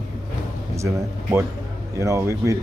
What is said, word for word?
Isn't it? But you know, we, we